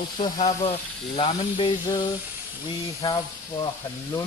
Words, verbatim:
also have a lemon basil, we have uh,